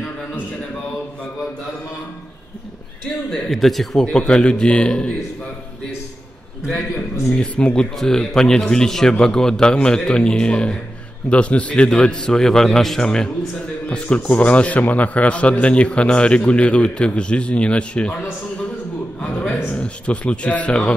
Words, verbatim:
И до тех пор, пока люди не смогут понять величие Бхагавад-дармы, то они должны следовать своей варнашраме, поскольку варнашрама, она хороша для них, она регулирует их жизнь, иначе что случится?